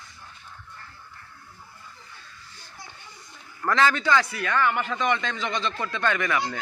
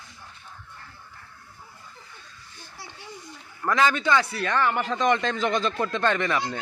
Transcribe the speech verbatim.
মানে আমি তো আছি, হ্যাঁ আমার সাথে অল টাইম যোগাযোগ করতে পারবেন আপনি।